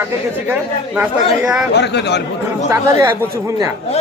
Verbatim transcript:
আগে গেছি নাস্তা খাইয়া তাড়াতাড়ি আয় বলছি শুনিয়া